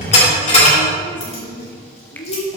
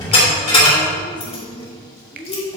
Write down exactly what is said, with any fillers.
(no speech)